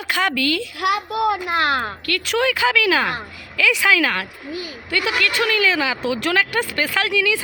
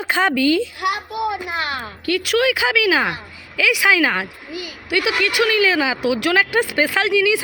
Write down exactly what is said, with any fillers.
খাবি? খাবো না। কিছুই খাবি না? এই সাইনাট, তুই তো কিছু নিলে না, তোর জন্য একটা স্পেশাল জিনিস